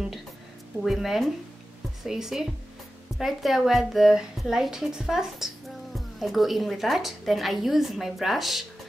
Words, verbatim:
women. So you see right there where the light hits first, I go in with that, then I use my brush